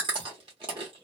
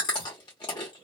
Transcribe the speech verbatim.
(no speech)